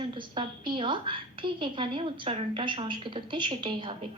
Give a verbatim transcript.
সপ্পিয়, ঠিক এখানে উচ্চারণটা সংস্কৃততে সেটাই হবে।